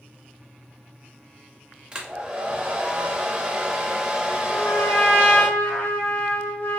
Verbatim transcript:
(no speech)